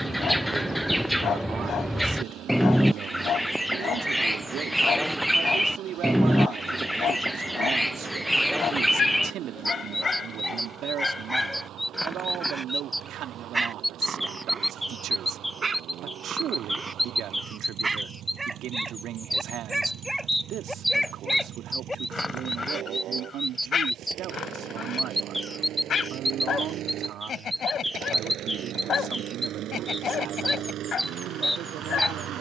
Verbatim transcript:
Beginning to wring his hands. This, of course, would help to explain away any undue stoutness on my part. For a long time, I repeated with something of a nervous sound, "Never been over any